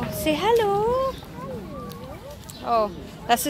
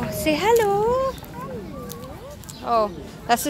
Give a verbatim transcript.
Say hello. Oh, that's